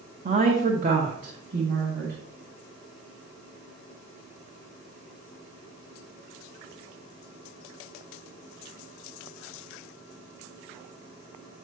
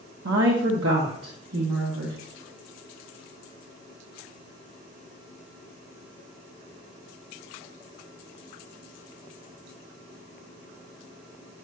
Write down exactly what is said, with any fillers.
I forgot, he murmured.